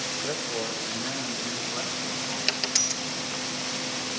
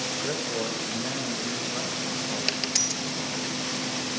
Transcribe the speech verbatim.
Grip for it, and then you